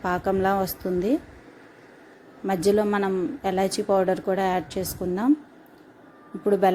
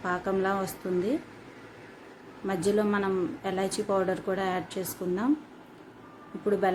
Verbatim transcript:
పాకంలా వస్తుంది. మధ్యలో మనం ఎలాచీ పౌడర్ కూడా యాడ్ చేసుకుందాం. ఇప్పుడు